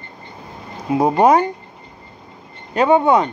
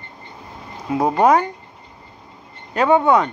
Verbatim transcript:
Bobon? Ya Bobon?